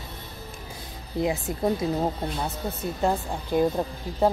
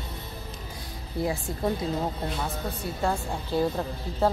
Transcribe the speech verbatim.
Y así continúo con más cositas. Aquí hay otra cajita.